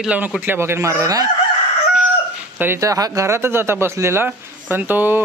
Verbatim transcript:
लावून कुठल्या बघेन मारला ना. तर इथं हा घरातच आता बसलेला, पण तो